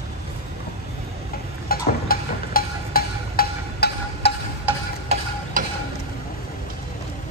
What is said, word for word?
(no speech)